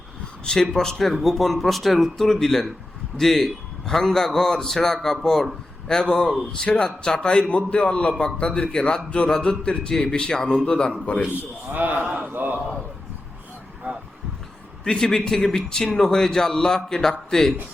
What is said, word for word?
সেই প্রশ্নের গোপন প্রশ্নের উত্তর দিলেন যে ভাঙ্গা ঘর, ছেঁড়া কাপড় এবং ছেঁড়া চাটাইয়ের মধ্যে আল্লাহ পাক তাদেরকে রাজ্য রাজত্বের চেয়ে বেশি আনন্দ দান করেন। পৃথিবীর থেকে বিচ্ছিন্ন হয়ে যে আল্লাহকে ডাকতে